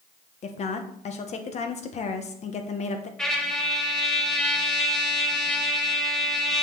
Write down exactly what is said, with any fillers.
If not, I shall take the diamonds to Paris and get them made up the-